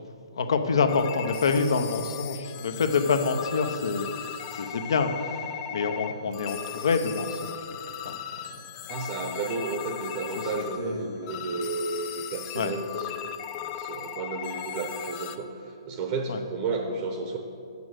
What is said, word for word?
encore plus important, ne pas vivre dans le mensonge. Le fait de ne pas mentir, c'est bien, mais on, on est entouré de mensonges. Ah, c'est un vraiment en fait, des avantages de, de, de personnel. Ouais. C'est pas même au niveau de la confiance en soi. Parce qu'en fait, ouais. pour moi, la confiance en soi,